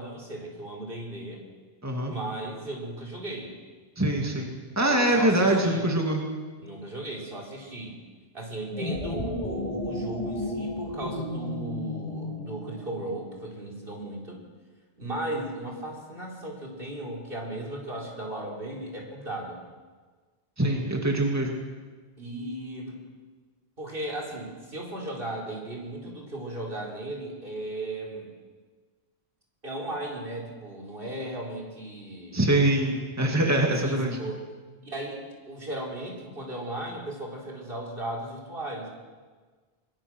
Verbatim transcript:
pra você, né? Que eu amo D e D, Aham. mas eu nunca joguei. Sim, sim. Ah, é Só verdade, você nunca assisti. jogou. Nunca joguei, só assisti. Assim, eu entendo o, o jogo em si por causa do, do Critical Role, que foi quem me ensinou muito. Mas uma fascinação que eu tenho, que é a mesma que eu acho que da Laura Bailey, é por dado. Sim, eu te digo mesmo. E porque, assim, se eu for jogar D e D, muito do que eu vou jogar nele é, é online, né? Tipo, não é realmente Sim, é, ver- é exatamente. físico. E aí, o- geralmente, quando é online, o pessoal prefere usar os dados virtuais.